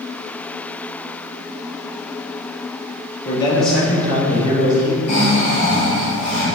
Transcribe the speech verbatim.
And then the second time the heroes keep